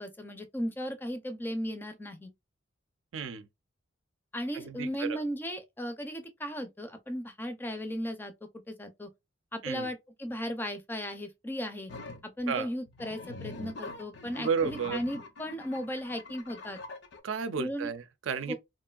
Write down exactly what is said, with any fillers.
महत्त्वाचं म्हणजे तुमच्यावर काही ते ब्लेम येणार नाही. हं. आणि अगदी मेन खरं. म्हणजे अ, कधी-कधी काय होतं, आपण बाहेर ट्रॅव्हलिंगला जातो, कुठे जातो, आपल्याला हं. वाटतं की बाहेर वायफाय आहे, फ्री आहे. आपण तो हां. यूज करायचा प्रयत्न करतो. पण ॲक्चुअली बरोबर. त्याने पण मोबाईल हॅकिंग होतात. काय म्हणून बोलताय? कारण की हो.